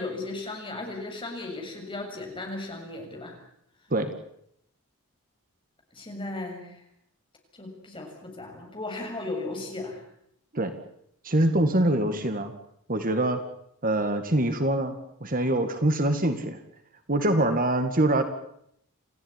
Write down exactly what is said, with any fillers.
有一些商业，而且这些商业也是比较简单的商业，对吧？对。现在就比较复杂了，不过还好有游戏了。对，其实动森这个游戏呢，我觉得，呃，听你一说呢，我现在又重拾了兴趣。我这会儿呢，就有点